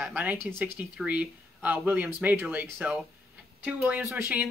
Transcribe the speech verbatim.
my nineteen sixty-three uh, Williams Major League. So two Williams machines.